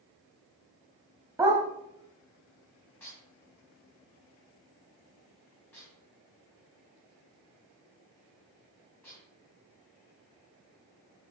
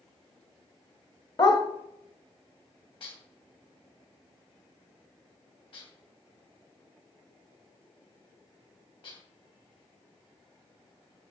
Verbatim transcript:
(no speech)